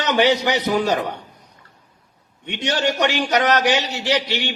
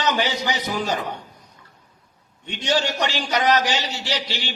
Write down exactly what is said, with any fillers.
મહેશભાઈ Sondarva video recording કરવા ગયેલ જે ટીવી